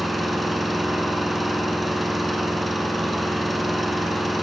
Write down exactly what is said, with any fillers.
(no speech)